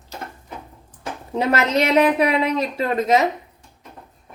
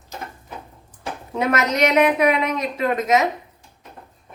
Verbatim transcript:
പിന്നെ മല്ലിയിലയൊക്കെ വേണമെങ്കിൽ ഇട്ട് കൊടുക്കാം.